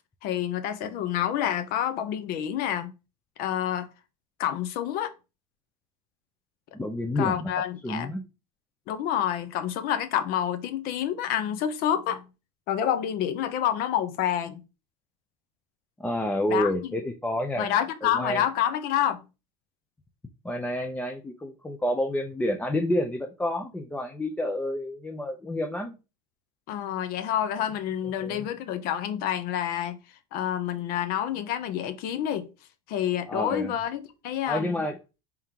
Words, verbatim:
Thì người ta sẽ thường nấu là có bông điên điển nè, ờ, cọng súng á. Bông điên điển Còn, với ờ, cọng súng nhã á. đúng rồi, cọng súng là cái cọng màu tím tím á, ăn xốp xốp á. Còn cái bông điên điển là cái bông nó màu vàng. À, Đó, ui, thế thì khó nhỉ. ngoài đó chắc Ở có, ngoài ngoài đó có mấy cái đó không? ngoài này anh nhà anh thì không không có bông điên điển. À, điên điển thì vẫn có, thỉnh thoảng anh đi chợ nhưng mà cũng hiếm lắm. Ờ, vậy thôi, vậy thôi mình đừng đi với cái lựa chọn an toàn là ờ, mình à, nấu những cái mà dễ kiếm đi. Thì đối Ờ, với cái à, nhưng um, mà